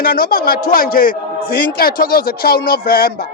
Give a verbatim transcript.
Noma ngathiwa nje zinketho kuyoze kushawa uNovember.